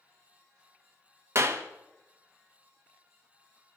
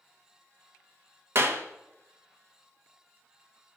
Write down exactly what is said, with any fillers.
(no speech)